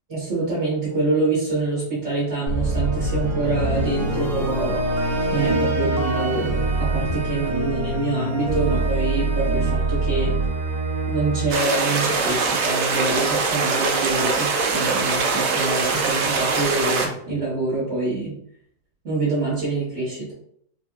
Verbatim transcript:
Assolutamente, quello l'ho visto nell'ospitalità, nonostante sia ancora dentro, non è proprio il mio lavoro, a parte che non non è il mio ambito, ma poi proprio il fatto che non c'è non c'è crescita a livello personale, ehm, dopo dopo che ho iniziato il lavoro, poi non vedo margini di crescita.